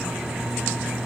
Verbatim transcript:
(no speech)